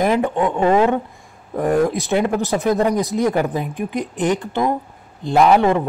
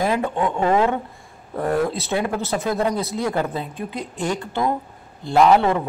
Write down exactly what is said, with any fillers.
stand और stand पे तो सफ़ेद रंग इसलिए करते हैं क्योंकि एक तो लाल और